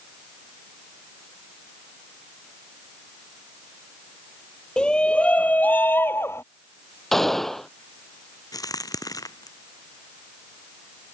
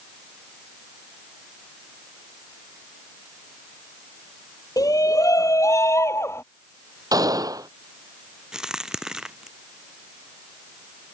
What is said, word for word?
(no speech)